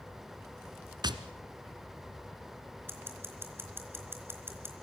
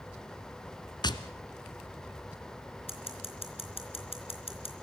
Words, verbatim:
(no speech)